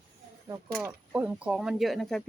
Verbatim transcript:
แล้วก็โอ้ยของมันเยอะนะคะ